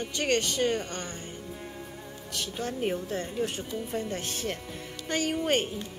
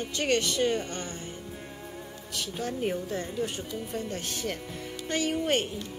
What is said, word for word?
这个是呃起端流的六十公分的线。那因为